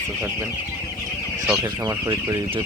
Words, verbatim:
থাকবেন। শখের খামার ফরিদপুর ইউটিউব